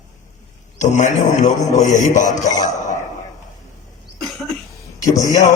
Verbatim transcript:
तो मैंने उन लोगों को यही बात कहा कि भैया